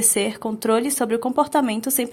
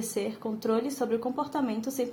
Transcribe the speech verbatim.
Controle sobre o comportamento sem